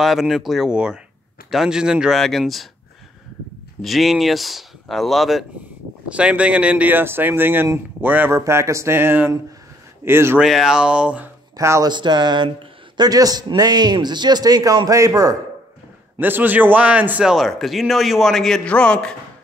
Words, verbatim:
Survive a nuclear war. Dungeons and Dragons. Genius. I love it. Same thing in India. Same thing in wherever. Pakistan, Israel, Palestine. They're just names. It's just ink on paper. This was your wine cellar, because you know you want to get drunk